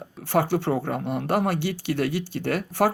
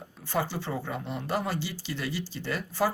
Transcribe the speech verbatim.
farklı programlandı ama gitgide gitgide farklı